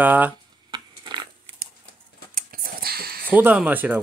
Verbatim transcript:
소다 맛이라고.